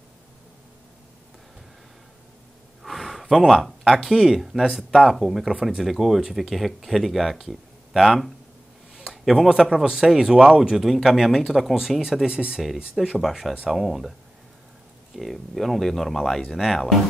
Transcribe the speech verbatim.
Vamos lá. Aqui, nessa etapa, o microfone desligou, eu tive que re religar aqui, tá? Eu vou mostrar para vocês o áudio do encaminhamento da consciência desses seres. Deixa eu baixar essa onda. Eu não dei normalize nela.